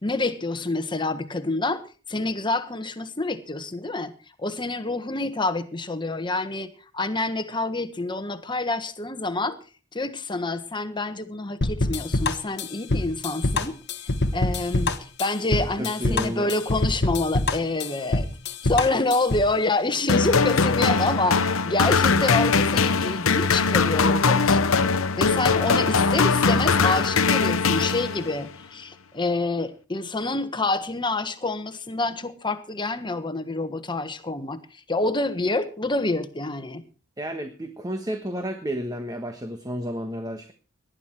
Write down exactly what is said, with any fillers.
Ne bekliyorsun mesela bir kadından? Seninle güzel konuşmasını bekliyorsun, değil mi? O senin ruhuna hitap etmiş oluyor. Yani annenle kavga ettiğinde onunla paylaştığın zaman diyor ki sana sen bence bunu hak etmiyorsun. Sen iyi bir insansın. Ee, Bence annen seninle Katılıyorum. böyle konuşmamalı. Evet. Sonra ne oluyor? Ya işin çok kötü ama gerçekten orada senin ilgini çıkarıyor o konu. Ve sen ona ister istemez aşık oluyorsun. Şey gibi. Ee, insanın katiline aşık olmasından çok farklı gelmiyor bana bir robota aşık olmak. Ya o da weird, bu da weird yani. Yani bir konsept olarak belirlenmeye başladı son zamanlarda.